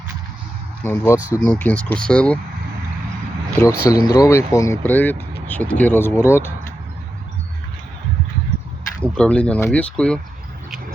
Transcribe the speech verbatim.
на двадцять одну кінську силу, трьохциліндровий, повний привід, швидкий розворот, управління навіскою.